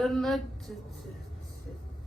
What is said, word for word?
Cennet